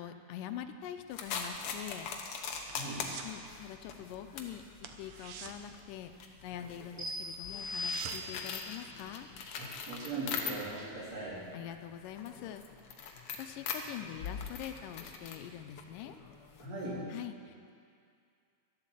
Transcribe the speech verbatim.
謝りたい人がいまして、ただちょっとどういうふうに言っていいか分からなくて悩んでいるんですけれども、お話聞いていただけますか？もちろんです。ありがとうございます。私個人でイラストレーターをしているんですね。はい。はい。